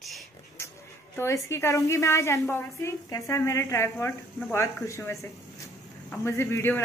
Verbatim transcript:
तो इसकी करूंगी मैं आज अनबॉक्सिंग। कैसा है मेरा ट्राइपॉड, मैं बहुत खुश हूँ वैसे। अब मुझे वीडियो